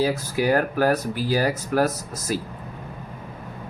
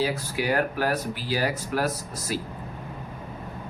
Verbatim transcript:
X square plus B x plus C.